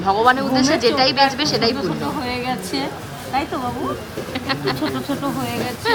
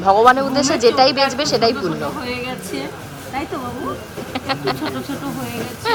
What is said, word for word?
ভগবানের উদ্দেশ্যে যেটাই বেচবে সেটাই পূর্ণ হয়ে গেছে, তাই তো বাবু? ছোট ছোট হয়ে গেছে।